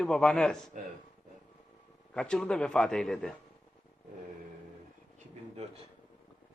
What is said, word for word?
Babanız. Evet, evet. Kaç yılında vefat eyledi? Ee, iki bin dört.